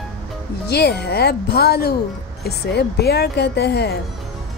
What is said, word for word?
ये है भालू, इसे बेयर कहते हैं।